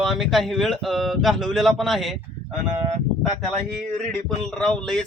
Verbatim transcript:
आम्ही काही वेळ घालवलेला पण आहे आणि तात्याला ही रेडी पण रावलंय